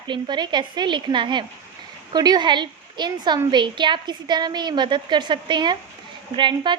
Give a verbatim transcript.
Discipline पर कैसे लिखना है। कुड यू हेल्प इन सम वे, क्या आप किसी तरह मेरी मदद कर सकते हैं। ग्रैंडपा